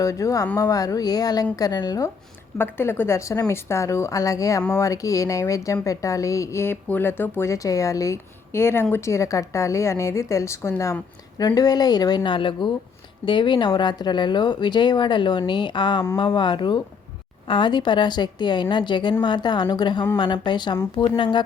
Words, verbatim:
రోజు అమ్మవారు ఏ అలంకరణలో భక్తులకు దర్శనమిస్తారు, అలాగే అమ్మవారికి ఏ నైవేద్యం పెట్టాలి, ఏ పూలతో పూజ చేయాలి, ఏ రంగు చీర కట్టాలి అనేది తెలుసుకుందాం. రెండు వేల ఇరవై నాలుగు దేవీ నవరాత్రులలో విజయవాడలోని ఆ అమ్మవారు ఆది పరాశక్తి అయిన జగన్మాత అనుగ్రహం మనపై సంపూర్ణంగా